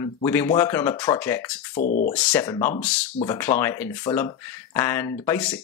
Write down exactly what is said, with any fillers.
We've been working on a project for seven months with a client in Fulham, and basically